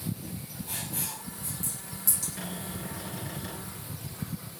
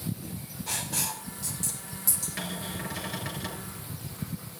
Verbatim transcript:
(no speech)